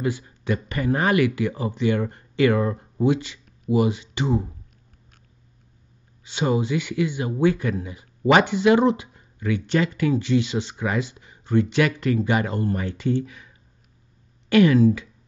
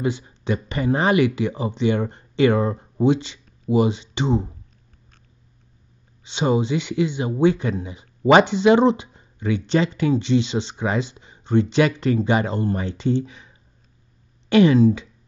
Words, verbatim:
the penalty of their error which was due. So this is the wickedness. What is the root? Rejecting Jesus Christ, rejecting God Almighty, and